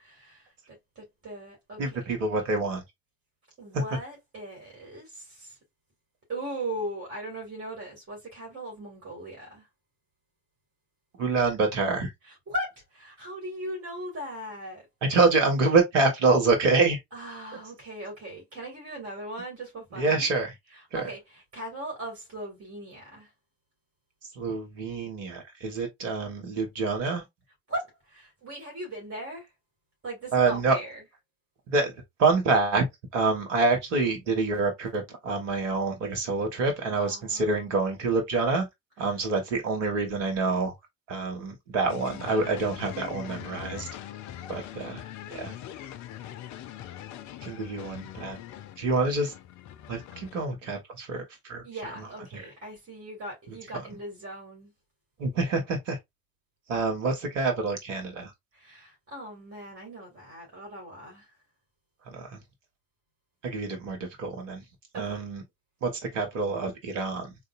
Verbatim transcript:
Da, da, da. Okay. Give the people what they want. What is... Ooh, I don't know if you know this. What's the capital of Mongolia? Ulaanbaatar. What? How do you know that? I told you I'm good with capitals, okay? Ah, uh, okay, okay. Can I give you another one just for fun? Yeah, sure. sure. Okay, capital of Slovenia. Slovenia. Is it um, Ljubljana? What? Wait, have you been there? Like, this is uh, not no. fair. The fun fact, um, I actually did a Europe trip on my own, like a solo trip, and I was oh. considering going to Ljubljana. Um, so that's the only reason I know um, that one. I, I don't have that one memorized, but uh, yeah. I can give you one. Uh, if you want to just like keep going with capitals for for. Yeah. For okay. Here. I see you got you it's got fun. in the zone. um, what's the capital of Canada? Oh man, I know that. Ottawa. Ottawa. I'll give you a more difficult one then. Okay. Um, what's the capital of Iran?